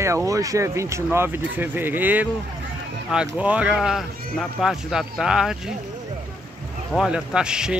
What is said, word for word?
Hoje é vinte e nove de fevereiro, agora na parte da tarde, olha, tá cheio.